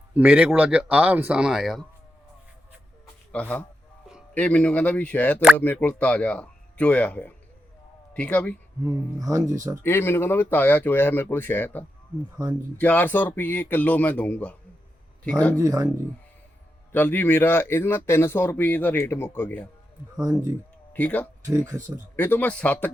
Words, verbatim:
ਮੇਰੇ ਕੋਲ ਅੱਜ ਆਹ ਇਨਸਾਨ ਆਇਆ, ਆਹ ਇਹ ਮੈਨੂੰ ਕਹਿੰਦਾ ਵੀ ਸ਼ਾਇਦ ਮੇਰੇ ਕੋਲ ਤਾਜ਼ਾ ਚੋਇਆ ਹੋਇਆ, ਠੀਕ ਆ ਵੀ? ਹਾਂਜੀ ਸਰ। ਇਹ ਮੈਨੂੰ ਕਹਿੰਦਾ ਵੀ ਤਾਜ਼ਾ ਚੋਇਆ ਹੈ ਮੇਰੇ ਕੋਲ ਸ਼ਾਇਦ ਆ। ਹਾਂਜੀ। ਚਾਰ ਸੌ ਰੁਪਏ ਕਿਲੋ ਮੈਂ ਦਊਂਗਾ, ਠੀਕ ਆ? ਹਾਂਜੀ ਹਾਂਜੀ। ਚੱਲ ਜੀ, ਮੇਰਾ ਇਹਦੇ ਨਾਲ ਤਿੰਨ ਸੌ ਰੁਪਏ ਦਾ ਰੇਟ ਮੁੱਕ ਗਿਆ। ਹਾਂਜੀ, ਠੀਕ ਆ? ਠੀਕ ਹੈ ਸਰ। ਇਹ ਤੋਂ ਮੈਂ ਸੱਤ